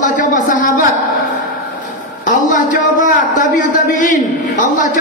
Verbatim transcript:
Allah coba sahabat, Allah coba tabi'ut tabi'in, Allah coba